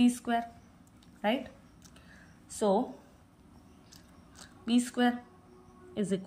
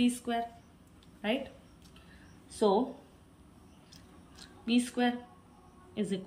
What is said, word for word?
b square, right? So b square is equal